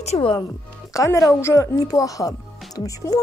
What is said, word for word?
Видите, вам камера уже неплоха. То есть